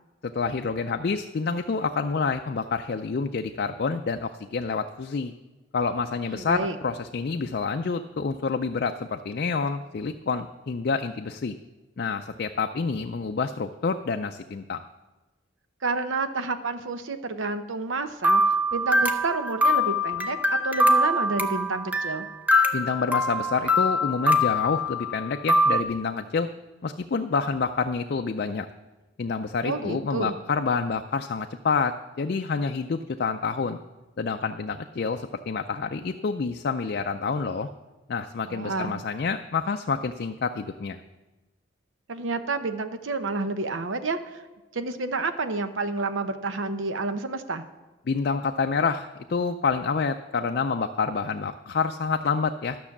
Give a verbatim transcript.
Setelah hidrogen habis, bintang itu akan mulai membakar helium jadi karbon dan oksigen lewat fusi. Kalau masanya Hmm, besar, baik. prosesnya ini bisa lanjut ke unsur lebih berat seperti neon, silikon, hingga inti besi. Nah, setiap tahap ini mengubah struktur dan nasib bintang. Karena tahapan fusi tergantung massa, bintang besar umurnya lebih pendek atau lebih lama dari bintang kecil. Bintang bermassa besar itu umumnya jauh lebih pendek ya dari bintang kecil, meskipun bahan bakarnya itu lebih banyak. Bintang besar Oh itu gitu. membakar bahan bakar sangat cepat, jadi hanya hidup jutaan tahun. Sedangkan bintang kecil seperti matahari itu bisa miliaran tahun loh. Nah, semakin besar Wah, masanya, maka semakin singkat hidupnya. ternyata bintang kecil malah lebih awet ya. Jenis bintang apa nih yang paling lama bertahan di alam semesta? Bintang kata merah itu paling awet karena membakar bahan bakar sangat lambat ya.